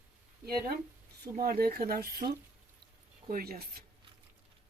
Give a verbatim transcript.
Yarım su bardağı kadar su koyacağız.